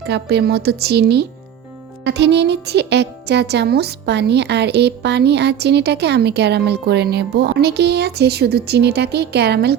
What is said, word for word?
কাপের মতো চিনি, সাথে নিয়ে নিচ্ছি এক চা চামচ পানি। আর এই পানি আর চিনিটাকে আমি ক্যারামেল করে নেব। অনেকেই আছে শুধু চিনিটাকেই ক্যারামেল